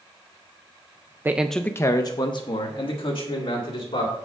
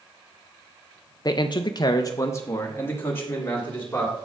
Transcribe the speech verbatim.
They entered the carriage once more, and the coachman mounted his box.